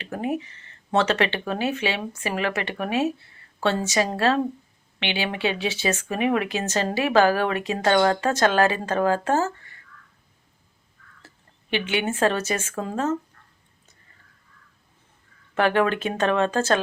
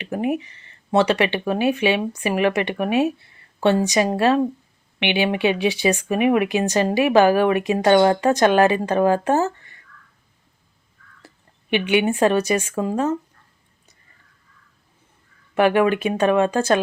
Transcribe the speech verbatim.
పెట్టుకుని మూత పెట్టుకుని ఫ్లేమ్ సిమ్లో పెట్టుకుని కొంచెంగా మీడియంకి అడ్జస్ట్ చేసుకుని ఉడికించండి. బాగా ఉడికిన తర్వాత చల్లారిన తర్వాత ఇడ్లీని సర్వ్ చేసుకుందాం. బాగా ఉడికిన తర్వాత చల్ల